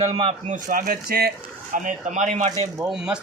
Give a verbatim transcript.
ચેનલમાં આપનું સ્વાગત છે અને તમારી માટે બહુ મસ્ત